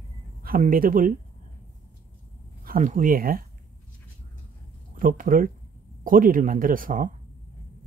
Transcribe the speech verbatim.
한 매듭을 한 후에 로프를 고리를 만들어서